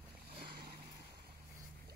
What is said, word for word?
(no speech)